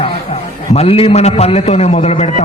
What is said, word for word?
మళ్ళీ మన పల్లెతోనే మొదలు పెడతాం.